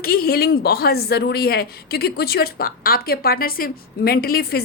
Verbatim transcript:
की हीलिंग बहुत ज़रूरी है, क्योंकि कुछ आपके पार्टनर से मेंटली